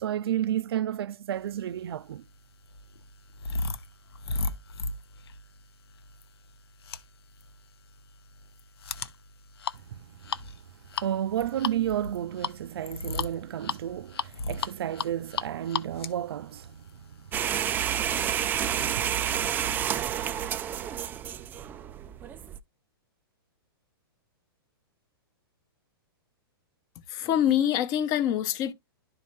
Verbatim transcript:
So I feel these kind of exercises really help me. Uh, what would be your go-to exercise, you know, when it comes to exercises and uh, workouts? For me, I think I mostly